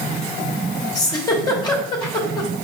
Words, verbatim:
(no speech)